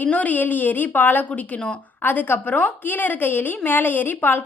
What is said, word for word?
இன்னொரு எலி ஏறி பாலை குடிக்கணும். அதுக்கப்புறம் கீழே இருக்க எலி மேலே ஏறி பால்